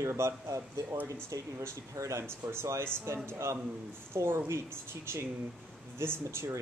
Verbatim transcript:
about uh, the Oregon State University Paradigms course. So I spent oh, okay. um, four weeks teaching this material.